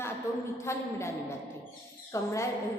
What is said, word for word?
આ તો મીઠા લીમડાની વાત થઈ. કમળા